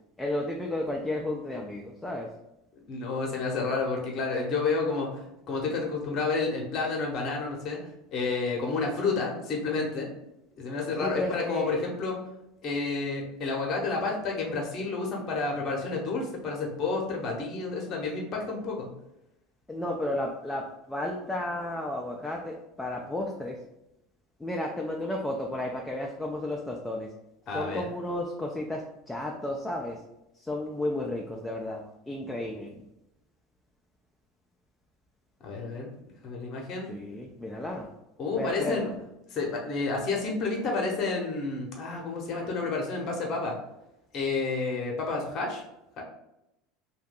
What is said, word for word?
Es lo típico de cualquier junta de amigos, ¿sabes? No, se me hace raro porque, claro, yo veo como, como estoy acostumbrado a ver el, el plátano, el banano, no sé, eh, como una fruta, simplemente. Y se me hace Sí, raro. Es pero es para, como por que ejemplo, eh, el aguacate o la palta, que en Brasil lo usan para preparaciones dulces, para hacer postres, batidos, eso también me impacta un poco. no, pero la, la palta o aguacate para postres. Mira, te mandé una foto por ahí para que veas cómo son los tostones. A Son como ver. unos cositas chatos, ¿sabes? Son muy, muy ricos, de verdad. Increíble. A ver, a ver, déjame ver la imagen. Sí, mírala. Oh, Ve a hacerlo. parecen, se- eh, así a simple vista parecen, ah, ¿cómo se llama esto? Una preparación en base a papa. Eh, papas hash.